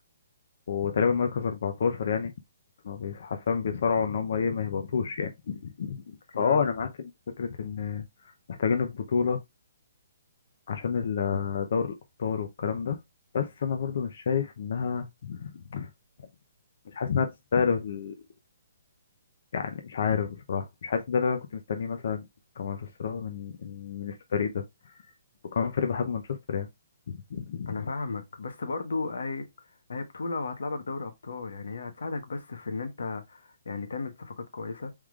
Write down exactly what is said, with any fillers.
وتقريبا مركز أربعتاشر يعني. كانوا بيس- حرفيا بيصارعوا إن هم إيه ما يهبطوش يعني. فأه أنا معاك إن فكرة إن محتاجين البطولة عشان ال- دوري الأبطال والكلام ده. بس أنا برضو مش شايف إنها، مش حاسس إنها تستاهل ال- يعني مش عارف بصراحة، مش حاسس ده اللي أنا كنت مستنيه مثلا كمانشستر من من من الفريق ده، وكمان فريق بحجم مانشستر يعني. انا فاهمك، بس برضو هي هي بطولة وهتلعبك دوري ابطال، يعني هي هتساعدك بس في ان انت يعني تعمل صفقات كويسة.